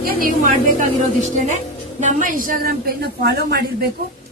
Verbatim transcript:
ನೀವು ಮಾಡ್ಬೇಕಾಗಿರೋದಿಷ್ಟೇನೆ. ನಮ್ಮ Instagram page ನ ಫಾಲೋ ಮಾಡಿರ್ಬೇಕು.